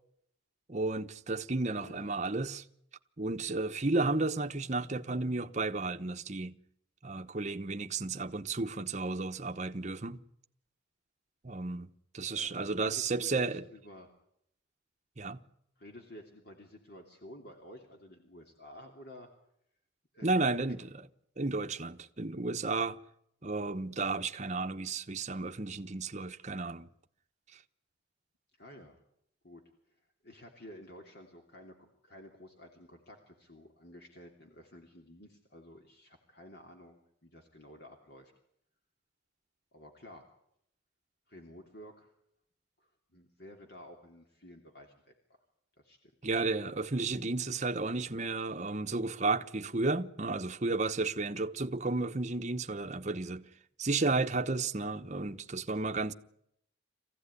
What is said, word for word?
Und das ging dann auf einmal alles. Und äh, viele haben das natürlich nach der Pandemie auch beibehalten, dass die äh, Kollegen wenigstens ab und zu von zu Hause aus arbeiten dürfen. Ähm, das ist, also das Redest du selbst jetzt der, über, ja. redest du jetzt über die Situation bei euch, also in den U S A oder Nein, äh, nein, in, in, in Deutschland. In den U S A, ähm, da habe ich keine Ahnung, wie es, wie es da im öffentlichen Dienst läuft, keine Ahnung. ah ja, gut. Ich habe hier in Deutschland so keine, keine großartigen Kontakte zu Angestellten im öffentlichen Dienst. Also ich habe keine Ahnung, wie das genau da abläuft. Aber klar, Remote Work wäre da auch in vielen Bereichen denkbar. Das stimmt. Ja, der öffentliche Dienst ist halt auch nicht mehr ähm, so gefragt wie früher. Ne? Also früher war es ja schwer, einen Job zu bekommen im öffentlichen Dienst, weil du halt einfach diese Sicherheit hattest. Ne? Und das war mal ganz